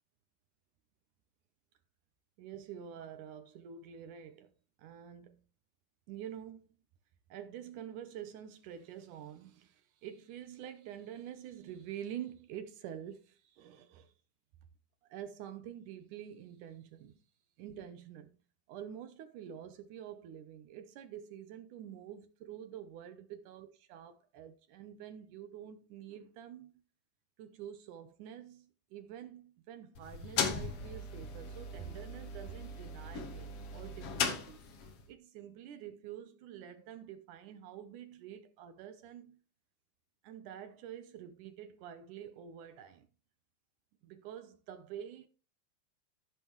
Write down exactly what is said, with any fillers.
Yes, you are absolutely right. And you know, as this conversation stretches on, it feels like tenderness is revealing itself as something deeply intention, intentional, almost a philosophy of living. It's a decision to move through the world without sharp edge, and when you don't need them to choose softness, even when hardness might feel safer. So tenderness doesn't deny pain or difficulty. It simply refuses to let them define how we treat others, and and that choice repeated quietly over time, because the way